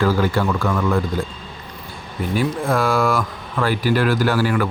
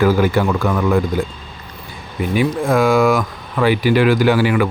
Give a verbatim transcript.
കുട്ടികൾ കളിക്കാൻ കൊടുക്കുക എന്നുള്ള ഒരു ഇതിൽ പിന്നെയും റൈറ്റിൻ്റെ ഒരു ഇതിൽ അങ്ങനെ അങ്ങോട്ട്